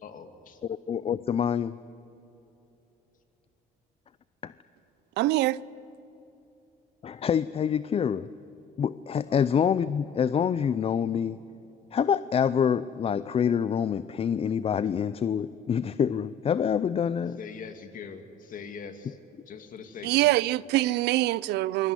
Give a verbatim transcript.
Uh-oh. Or, or, or Tamaya? I'm here. Hey, hey, Yakira. As long as as long as you've known me, have I ever like created a room and pinged anybody into it? Yakira, have I ever done that? Say yes, Yakira. Say yes. Just for the sake of Yeah, it. you pinged me into a room.